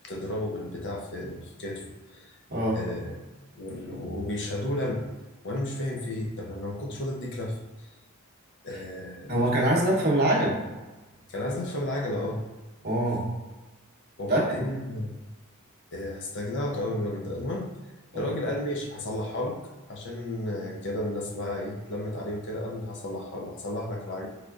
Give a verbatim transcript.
تضربه بالبتاع في في كتفه. اه. آه، وال- وبيشهدوا لنا، وانا مش فاهم في ايه. طب انا ما كنتش راضي اديك لفه. آه، هو كان عايز ندفع من العجل. كان عايز ادفع بالعجله، اه. اه. متأكد؟ وبعدين آه، استجدعت قوي من الراجل ده. المهم الراجل قال ماشي هصلحها لك، عشان آه، كده الناس بقى ايه اتلمت عليه وكده، قال هصلحها لك، هصلح لك العجل.